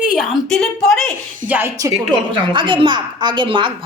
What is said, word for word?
আম তেলের পরে যা ইচ্ছে করবে আগে মাখ আগে মাখ